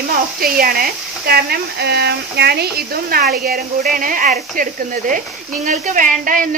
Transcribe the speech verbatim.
Of ചെയ്യാണ്. കാരണം ഞാൻ ഇതും നാളികേരം കൂടെയാണ് അരച്ചെടുക്കുന്നത്. നിങ്ങൾക്ക് വേണ്ട എന്ന്